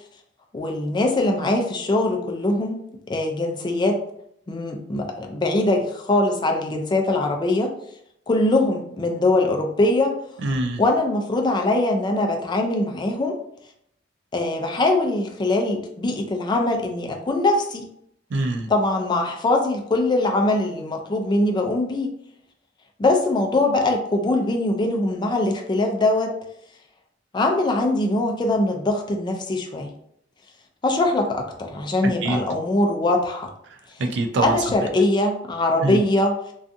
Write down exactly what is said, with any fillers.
والناس اللي معايا في الشغل كلّهم آآ جنسيات م بعيدة خالص عن الجنسيات العربية، كلّهم من دول أوروبية، إمم. وأنا المفروض عليّا إن أنا باتعامل معاهم، آآ باحاول خلال بيئة العمل إني أكون نَفْسي، إمم. طبعًا مع حفاظي لكل العمل المطلوب منّي باقوم بيه، بس موضوع بقى القبول بيني وبينهم مع الاختلاف دوّة عامل عندي نوع كده من الضغط النفسي شوية. هاشرح لك أكتر عشان يبقى أكيد، الأمور واضحة. أكيد طبعًا أنا سامعِك. شرقية، إمم. عربية،